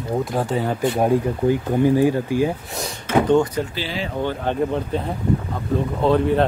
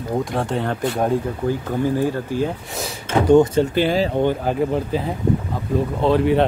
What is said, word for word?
बहुत रहता है यहाँ पे, गाड़ी का कोई कमी नहीं रहती है। तो चलते हैं और आगे बढ़ते हैं, आप लोग और भी